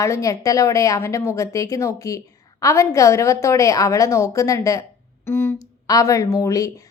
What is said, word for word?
അവൾ ഞെട്ടലോടെ അവൻ്റെ മുഖത്തേക്ക് നോക്കി. അവൻ ഗൗരവത്തോടെ അവളെ നോക്കുന്നുണ്ട്. ഉം അവൾ മൂളി.